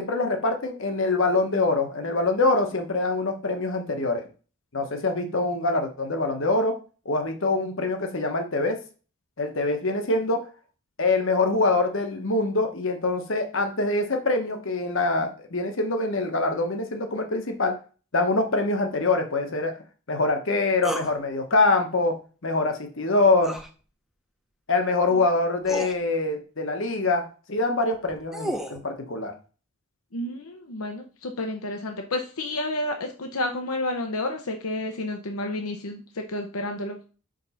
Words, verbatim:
siempre los reparten en el Balón de Oro. En el Balón de Oro siempre dan unos premios anteriores. No sé si has visto un galardón del Balón de Oro o has visto un premio que se llama el Tevez. El Tevez viene siendo el mejor jugador del mundo, y entonces antes de ese premio, que en la, viene siendo en el galardón viene siendo como el principal, dan unos premios anteriores. Puede ser mejor arquero, mejor mediocampo, mejor asistidor, el mejor jugador de, de la liga. Sí dan varios premios en, en particular. Mm, bueno, súper interesante. Pues sí había escuchado como el Balón de Oro. Sé que, si no estoy mal, Vinicius se quedó esperándolo